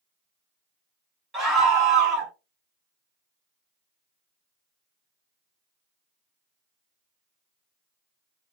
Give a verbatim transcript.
(no speech)